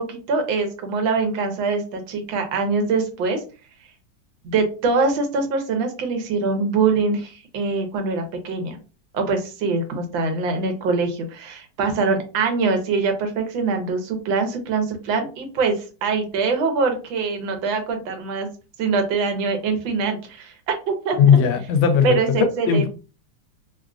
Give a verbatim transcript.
poquito es como la venganza de esta chica años después de todas estas personas que le hicieron bullying eh, cuando era pequeña. O pues sí, como estaba en, la- en el colegio. Pasaron años y ella perfeccionando su plan, su plan, su plan. Y pues ahí te dejo porque no te voy a contar más si no te daño el final. Ya, está Pero es perfecto. ¿Cuánto tiempo? excelente.